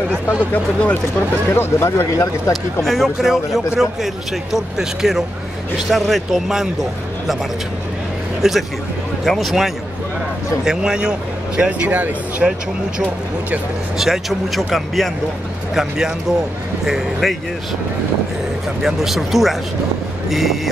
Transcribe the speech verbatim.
El respaldo que han tenido el sector pesquero de Mario Aguilar, que está aquí como yo creo, yo creo que el sector pesquero está retomando la marcha. Es decir, llevamos un año. En un año se ha hecho, se ha hecho mucho, se ha hecho mucho cambiando, cambiando eh, leyes, eh, cambiando estructuras y